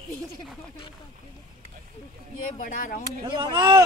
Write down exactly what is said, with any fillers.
ये बड़ा राउंड है।